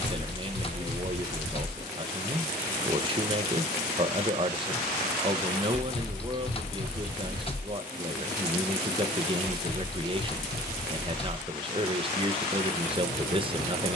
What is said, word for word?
Cinnamon and rewarded result of touching me, or shoemaker, or other artisan. Although no one in the world would be a good dice rock player who merely took up the game as a recreation, and had not from his earliest years devoted himself to this and nothing